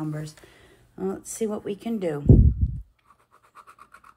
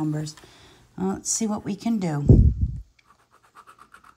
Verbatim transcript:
numbers. Well, let's see what we can do.